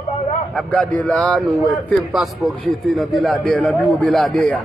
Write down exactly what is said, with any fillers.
Ap gade là, nous avons un passeport jeté dans Belader, dans le bureau Belader.